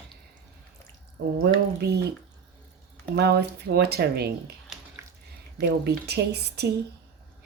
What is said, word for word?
will be mouth-watering. They will be tasty.